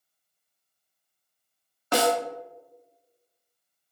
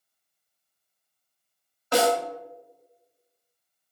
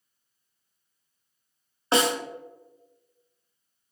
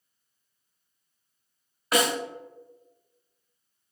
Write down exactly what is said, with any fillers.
(no speech)